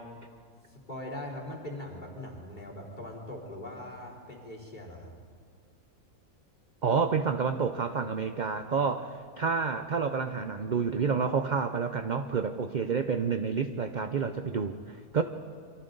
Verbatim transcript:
สปอยได้ครับมันเป็นหนังแบบหนังแนวแบบตะวันตกหรือว่าเป็นเอเชียเหรอครับอ๋อเป็นฝั่งตะวันตกครับฝั่งอเมริกาก็ถ้าถ้าเรากำลังหาหนังดูอยู่ที่พี่ลองเล่าคร่าวๆไปแล้วกันเนาะเผื่อแบบโอเคจะได้เป็นหนึ่งในลิสต์รายการที่เราจะไปดูก็